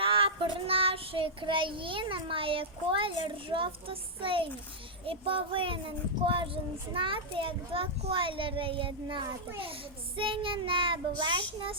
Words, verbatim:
Прапор нашої країни має колір жовто-синій. І повинен кожен знати, як два кольори єднати. Синє небо, верхня